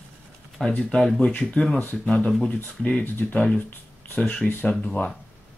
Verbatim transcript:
А деталь бэ четырнадцать надо будет склеить с деталью цэ шестьдесят два.